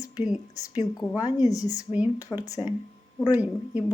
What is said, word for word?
спілкування зі своїм Творцем у раю. І